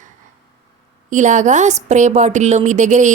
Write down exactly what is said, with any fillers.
ఇలాగా స్ప్రే బాటిల్లో మీ దగ్గర